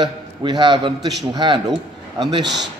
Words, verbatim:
We have an additional handle, and this